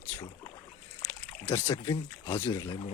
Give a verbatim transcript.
छु। दर्शकबिन हजुरहरूलाई म